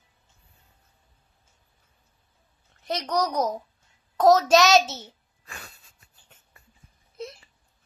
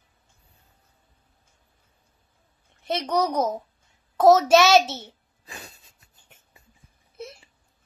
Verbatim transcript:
Hey Google, call Daddy.